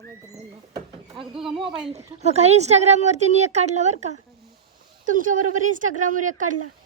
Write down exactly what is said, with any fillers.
बघा इंस्टाग्राम वरती एक काढला बरं का, तुमच्या बरोबर इंस्टाग्राम वर एक काढला.